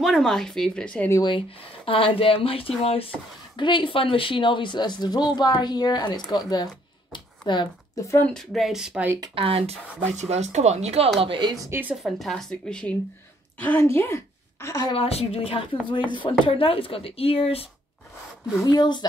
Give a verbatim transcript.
one of my favourites anyway. And uh, Mighty Mouse, great fun machine. Obviously there's the roll bar here, and it's got the the the front red spike, and Mighty Mouse, come on, you gotta love it. It's it's a fantastic machine. And yeah, I, I'm actually really happy with the way this one turned out. It's got the ears, the wheels, the